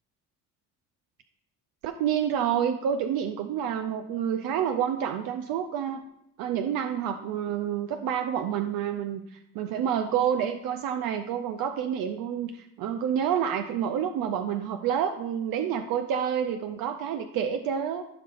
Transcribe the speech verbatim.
Tất nhiên rồi, cô chủ nhiệm cũng là một người khá là quan trọng trong suốt ờ, ờ, những năm học ờ, cấp ba của bọn mình mà mình mình phải mời cô để coi sau này cô còn có kỷ niệm. Cô ờ, cô nhớ lại khi mỗi lúc mà bọn mình họp lớp, ừ, đến nhà cô chơi thì cũng có cái để kể chứ.